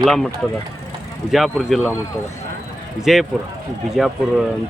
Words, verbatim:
ಜಿಲ್ಲಾ ಮಟ್ಟದ ವಿಜಯಪುರ ಜಿಲ್ಲಾ ಮಟ್ಟದ ವಿಜಯಪುರ ಬಿಜಾಪುರ ಅಂತ